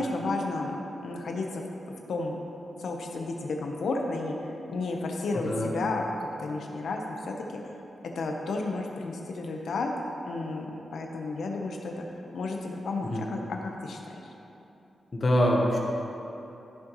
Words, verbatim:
Конечно, важно находиться в, в том сообществе, где тебе комфортно, и не форсировать да. себя как-то лишний раз, но все-таки это тоже может принести результат, поэтому я думаю, что это может тебе помочь. Mm-hmm. А, как, а как ты считаешь? Да, очень.